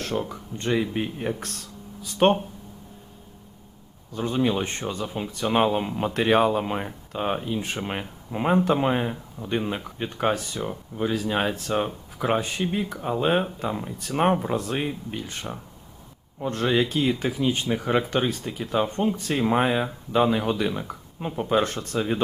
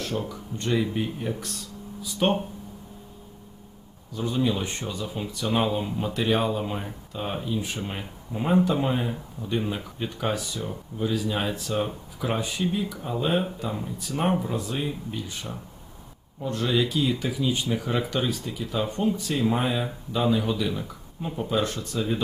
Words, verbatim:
DualShock джей бі ікс сто. Зрозуміло, що за функціоналом, матеріалами та іншими моментами годинник від Casio вирізняється в кращий бік, але там і ціна в рази більша. Отже, які технічні характеристики та функції має даний годинник? Ну, по-перше, це відео.